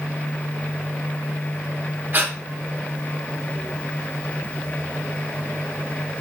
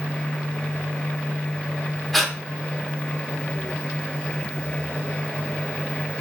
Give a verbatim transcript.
(no speech)